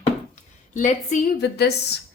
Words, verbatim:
Let's see with this